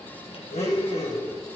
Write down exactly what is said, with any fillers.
(no speech)